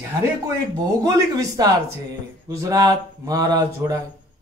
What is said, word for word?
જ્યારે કોઈ એક ભૌગોલિક વિસ્તાર છે ગુજરાત મહારાષ્ટ્ર જોડાય